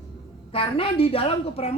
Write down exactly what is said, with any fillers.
Karena di dalam keperamulan